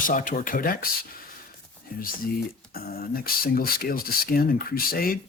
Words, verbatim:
Sator Codex. Here's the uh, next single scales to skin in Crusade.